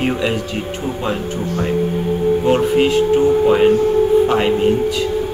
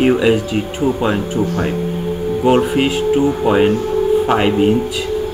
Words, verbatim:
U S D two point two five, goldfish two point five inch,